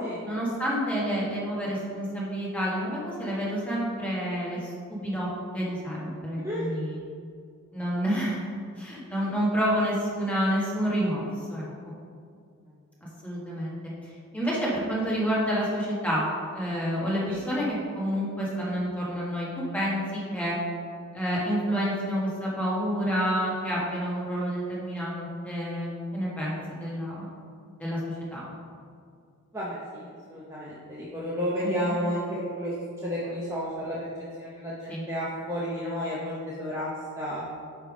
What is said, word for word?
Nonostante le le nuove responsabilità, le nuove cose le vedo sempre le stupidotte di sempre, quindi non non non provo nessuna nessun rimorso, ecco. Assolutamente. Invece per quanto riguarda la società, ehm, o le persone che comunque stanno intorno a noi, tu pensi che, ehm, influenzino questa paura, che abbiano un ruolo determinante? Che ne pensi della della società? Vabbè sì, assolutamente. Dico, lo lo vediamo anche con quello che succede con i social, la percezione che la Sì. gente ha fuori di noi a volte sovrasta